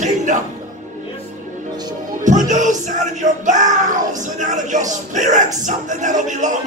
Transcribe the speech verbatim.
kingdom. Produce out of your bowels and out of your spirit something that'll belong